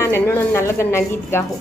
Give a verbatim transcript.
నన్ను నల్లగా నగిద్గా